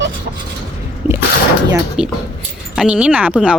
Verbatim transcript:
เดี๋ยวอยากปิดอันนี้มีหนาเพิ่งเอา